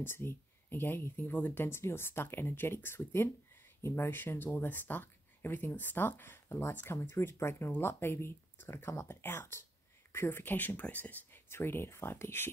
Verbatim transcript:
density. Okay, you think of all the density or stuck energetics within, emotions, all the stuck, everything that's stuck. The light's coming through, it's breaking it all up, baby. It's got to come up and out. Purification process, three D to five D shift.